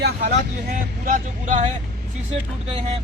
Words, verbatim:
क्या हालात जो है पूरा जो पूरा है, शीशे टूट गए हैं।